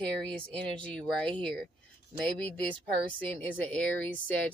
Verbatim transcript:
Sagittarius energy right here. Maybe this person is an Aries, Sagittarius.